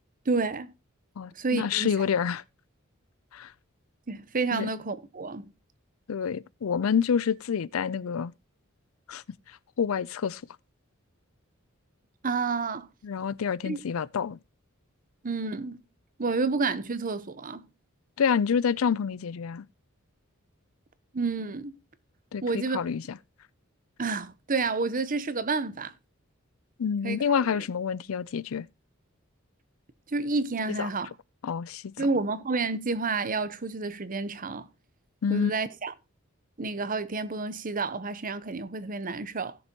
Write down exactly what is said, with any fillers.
对，哦，所以那是有点儿，对非常的恐怖。对，我们就是自己带那个户外厕所，啊。然后第二天自己把它倒了。嗯，我又不敢去厕所。对啊，你就是在帐篷里解决啊。嗯，对，可以我基本考虑一下。啊，对啊，我觉得这是个办法，可以嗯，另外还有什考虑。么问题要解决？就是一天洗还好，澡是吧？哦，洗澡。因为我们后面计划要出去的时间长，我就嗯，在想，那个好几天不能洗澡的话，身上肯定会特别难受。